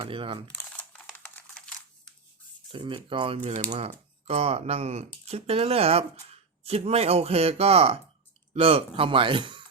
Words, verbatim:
อันนี้แล้วกันเทคนิคก็ไม่มีอะไรมากก็นั่งคิดไปเรื่อยๆครับคิดไม่โอเคก็เลิกทำใหม่